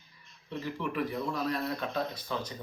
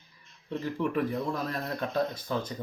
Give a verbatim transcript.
ഒരു ഗ്രിപ്പ് കിട്ടുകയും ചെയ്യും. അതുകൊണ്ടാണ് ഞാൻ അങ്ങനെ കട്ട എക്സ്ട്രാ വെച്ചേക്കുന്നത്.